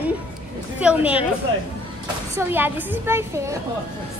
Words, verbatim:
filming. So yeah, this is my fan.